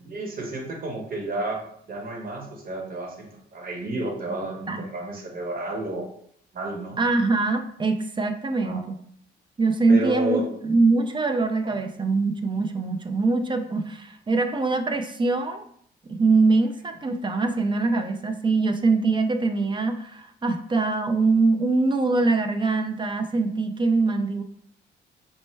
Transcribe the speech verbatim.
Y se siente como que ya, ya no hay más, o sea, te vas a intentar ir o te va a dar un derrame cerebral o mal, ¿no? Ajá, exactamente. Ah, Yo sentía mu- pero mucho dolor de cabeza, mucho, mucho, mucho, mucho. Era como una presión inmensa que me estaban haciendo en la cabeza, así. Yo sentía que tenía hasta un, un nudo en la garganta, sentí que mi mandíbula